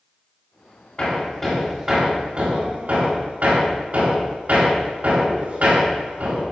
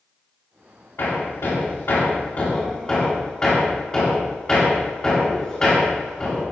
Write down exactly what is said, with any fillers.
(no speech)